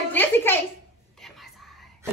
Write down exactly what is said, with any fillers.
Just in case.